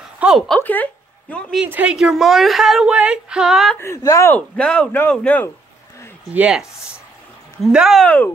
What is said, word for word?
Oh, okay. You want me to take your Mario hat away? Huh? No, no, no, no. Yes. No!